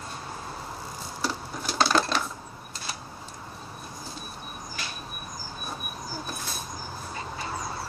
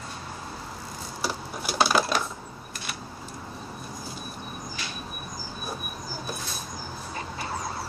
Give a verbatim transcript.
(no speech)